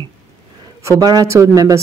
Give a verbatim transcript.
Fubara told members